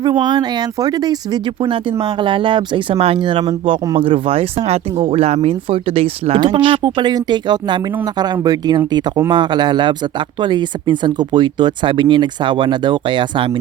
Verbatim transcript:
Everyone, ayan, for today's video po natin mga kalalabs ay samahan nyo na naman po akong mag-revise ng ating uulamin for today's lunch. Ito pa nga po pala yung take out namin nung nakaraang birthday ng tita ko mga kalalabs, at actually sa pinsan ko po ito at sabi niya nagsawa na daw kaya sa amin